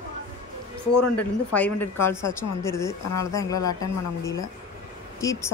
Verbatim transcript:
Four ஹண்ட்ரட்லேருந்து five hundred calls ஆச்சும் வந்துடுது. அதனால தான் எங்களால் அட்டன் பண்ண முடியல. கீப்